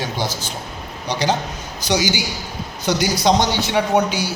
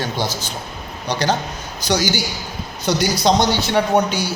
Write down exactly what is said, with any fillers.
క్లాసెస్లో. ఓకేనా? సో ఇది సో దీనికి సంబంధించినటువంటి